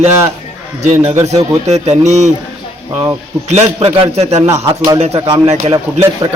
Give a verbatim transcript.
जे नगरसेवक होते त्यांनी कुठल्याच प्रकारचं त्यांना हात लावण्याचं काम नाही केलं, कुठल्याच प्रकार